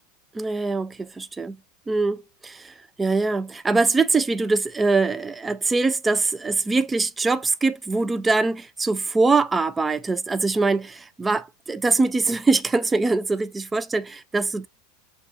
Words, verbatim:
Ja, ja, okay, verstehe. Mhm. Ja, ja. Aber ist witzig, wie du das, äh, erzählst, dass es wirklich Jobs gibt, wo du dann so vorarbeitest. Also, ich meine, wa das mit diesem ich kann's mir gar nicht so richtig vorstellen, dass du